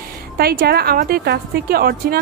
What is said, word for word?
তাই যারা আমাদের কাছ থেকে অরিজিনাল